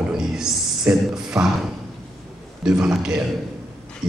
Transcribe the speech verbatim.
Cette femme devant laquelle